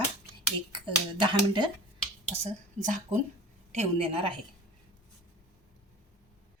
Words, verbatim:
एक दहा मिनटं असं झाकून ठेवून देणार आहे.